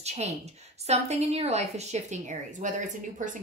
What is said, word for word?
change. Something in your life is shifting, Aries, whether it's a new person